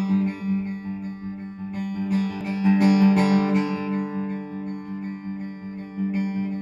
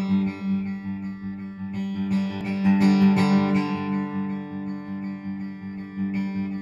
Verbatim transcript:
(no speech)